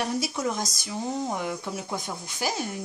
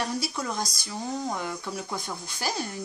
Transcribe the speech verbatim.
Une décoloration euh, comme le coiffeur vous fait, une